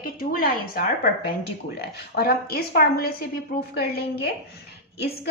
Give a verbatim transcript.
कि two lines are perpendicular, और हम इस फार्मूले से भी प्रूफ कर लेंगे। इसका